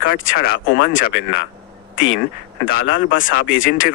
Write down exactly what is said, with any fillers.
Card ছাড়া Oman যাবেন না। তিন, দালাল বা সাব এজেন্টের